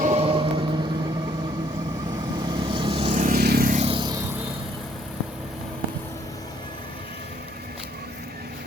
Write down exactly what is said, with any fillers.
(no speech)